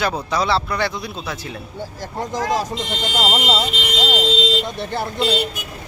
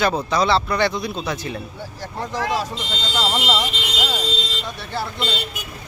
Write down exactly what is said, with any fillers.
যাবো। তাহলে আপনারা এতদিন কোথায় ছিলেন? এক মাস যাবো। আসলে সেটা আমার না, হ্যাঁ সেটা দেখে আরেকজনে